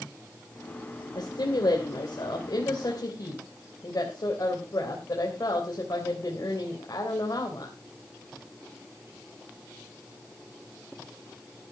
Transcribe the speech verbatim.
I stimulated myself into such a heat and got so out of breath that I felt as if I had been earning I don't know how much.